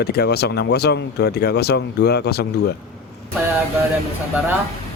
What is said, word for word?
dua tiga nol enam nol dua tiga nol dua nol dua. Saya Galdem Nusantara.